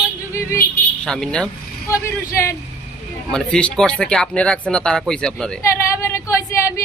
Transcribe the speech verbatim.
স্বামীর নাম কবির হোসেন। মানে ফিস্ট করছে কি আপনি রাখছেন না তারা কইছে আপনারে? তারা আমারে কইছে। আমি